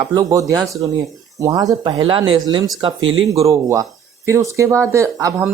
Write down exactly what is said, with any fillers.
आप लोग बहुत ध्यान से सुनिए। वहाँ से पहला नेस्लिम्स का फीलिंग ग्रो हुआ, फिर उसके बाद अब हम